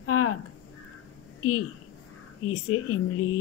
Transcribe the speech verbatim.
आग। ई ई से इमली।